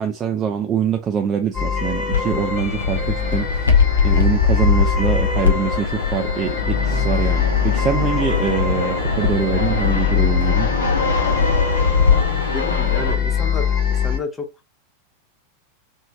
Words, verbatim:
Hani sen zaman oyunda kazandırabilirsin aslında. Yani iki oyundan farklı cidden e, oyunun kazanılmasında, e, kaybedilmesinde çok fark e, etkisi var yani. Peki sen hangi e, koridoru verdin? Hangi bir oyun verdin? Yani insanlar senden çok